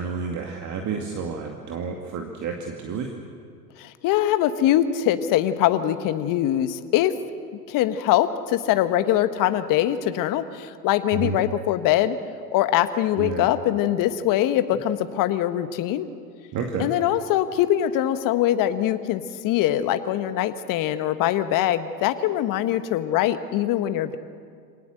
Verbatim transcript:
Building a habit so I don't forget to do it? Yeah, I have a few tips that you probably can use if can help to set a regular time of day to journal, like maybe right before bed or after you wake Yeah. up. And then this way it becomes a part of your routine. And then Okay. also keeping your journal some way that you can see it, like on your nightstand or by your bag, that can remind you to write even when you're